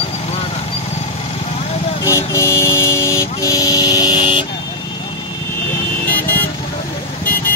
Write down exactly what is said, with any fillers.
Mana?